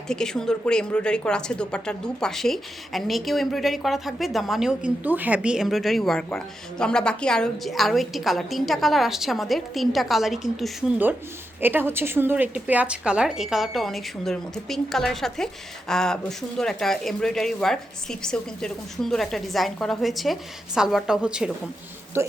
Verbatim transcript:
থেকে সুন্দর করে এমব্রয়ডারি করা আছে দোপাট্টার দুপাশেই, অ্যান্ড নেকেও এমব্রয়ডারি করা থাকবে, দামানেও কিন্তু হেভি এমব্রয়ডারি ওয়ার্ক করা। তো আমরা বাকি আরও আরও একটি কালার, তিনটা কালার আসছে আমাদের, তিনটা কালারই কিন্তু সুন্দর। এটা হচ্ছে সুন্দর একটি পেঁয়াজ কালার, এই কালারটা অনেক সুন্দরের মধ্যে, পিঙ্ক কালারের সাথে সুন্দর একটা এমব্রয়ডারি ওয়ার্ক, স্লিপসেও কিন্তু এরকম সুন্দর একটা ডিজাইন করা হয়েছে, সালোয়ারটাও হচ্ছে এরকম। তো